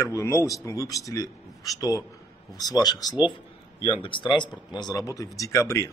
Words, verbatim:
Первую новость мы выпустили, что с ваших слов Яндекс.Транспорт у нас заработает в декабре.